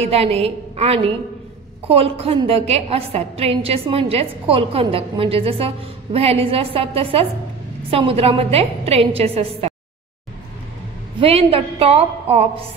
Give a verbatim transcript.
मैदाने आणि खोल खंदके असतात। ट्रेंचेस म्हणजेच खोल खंदक, म्हणजे जसं व्हॅलीज असतात तसंच समुद्रामध्ये ट्रेंचेस असतात। When the top of